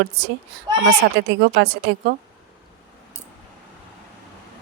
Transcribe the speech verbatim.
করছি। আমার সাথে থেকো, পাশে থেকো।